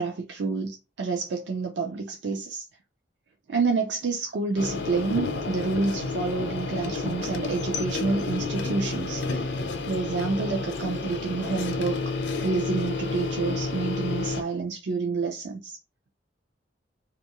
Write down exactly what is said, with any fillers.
traffic rules, respecting the public spaces. And the next is school discipline, the rules followed in classrooms and educational institutions. For example, like a completing homework, listening to teachers, maintaining silence during lessons.